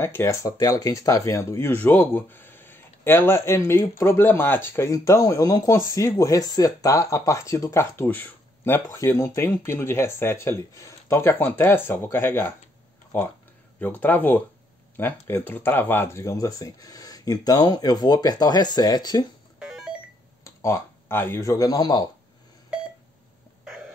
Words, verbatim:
né, que é essa tela que a gente está vendo, e o jogo, ela é meio problemática. Então eu não consigo resetar a partir do cartucho, né, porque não tem um pino de reset ali. Então o que acontece, ó, vou carregar, ó, o jogo travou, né, entrou travado, digamos assim. Então eu vou apertar o reset, ó, aí o jogo é normal.